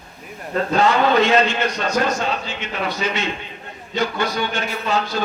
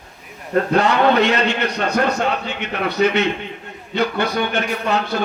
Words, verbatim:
राम भैया जी के ससुर साहब जी की तरफ से भी जो खुश होकर के पांच सौ